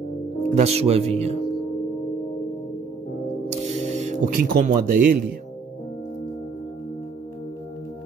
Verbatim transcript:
da sua vinha. O que incomoda ele